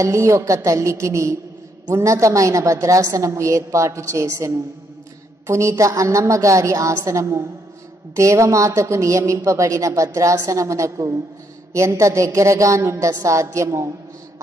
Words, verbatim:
తల్లి యొక్క తల్లికిని ఉన్నతమైన భద్రాసనము ఏర్పాటు చేసెను. పునీత అన్నమ్మ గారి ఆసనము దేవమాతకు నియమింపబడిన భద్రాసనమునకు ఎంత దగ్గరగా నుండ సాధ్యమో